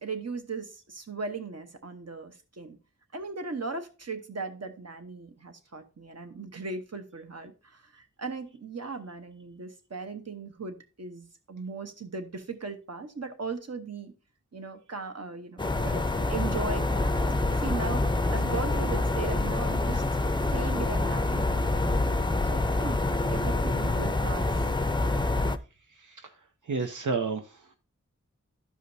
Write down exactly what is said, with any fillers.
reduce this swellingness on the skin. I mean, there are a lot of tricks that that nanny has taught me, and I'm grateful for her. And I, yeah, man, I mean, this parentinghood is most the difficult part, but also the, you know, ca- uh, you know, enjoying part. See, now I've gone through that stage. I'm not just seeing it as happening. Hmm, everything will pass. Yes, uh,